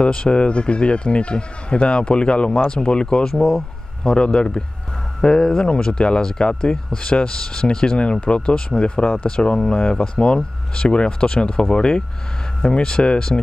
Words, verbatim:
Έδωσε το κλειδί για την νίκη. Ήταν ένα πολύ καλό μάτς με πολύ κόσμο, ωραίο ντέρμπι. Ε, δεν νομίζω ότι αλλάζει κάτι. Ο Θησέας συνεχίζει να είναι πρώτος με διαφορά τεσσάρων βαθμών. Σίγουρα αυτό είναι το φαβορί. Εμείς ε, συνεχίζουμε